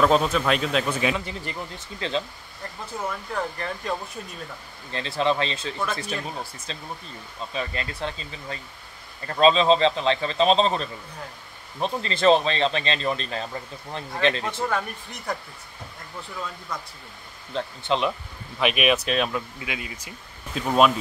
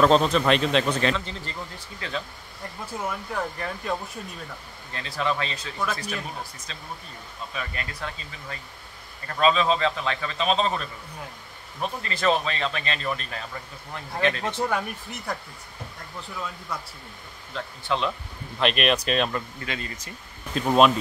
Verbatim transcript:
কথা হচ্ছে ভাই কিন্তু এক বছর গ্যারান্টি যিনি যে কোনো জিনিস কিনতে যান এক বছর ওয়ারেন্টি গ্যারান্টি অবশ্যই নেবে না। গ্যারান্টি ছাড়া ভাই এসে সিস্টেমগুলো সিস্টেমগুলো কি আপনার গ্যারান্টি ছাড়া কিনবেন ভাই একটা প্রবলেম হবে, আপনার লাইফ হবে তামা তামা করে ফেলবে। হ্যাঁ নতুন জিনিসে ভাই আপনার গ্যারান্টি ওয়ারেন্টি নাই, আমরা কিন্তু কোনো জিনিস গ্যারান্টি এক বছর আমি ফ্রি থাকতেছি, এক বছর ওয়ারেন্টি পাচ্ছি কিন্তু। যাক ইনশাআল্লাহ ভাইকে আজকে আমরা বিদায় দিয়ে দিচ্ছি। Triple one D